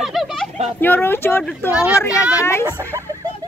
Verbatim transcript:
Nyuruh cudut ya guys.